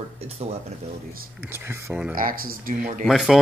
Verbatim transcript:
It's the weapon abilities. It's my phone. Axes do more damage. My phone.